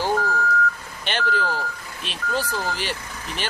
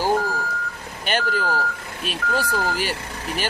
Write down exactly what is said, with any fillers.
Ebrio, incluso vinieron